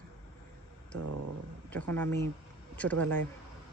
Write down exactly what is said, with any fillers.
তো যখন আমি ছোটোবেলায়